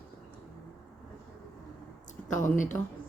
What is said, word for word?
tawag nito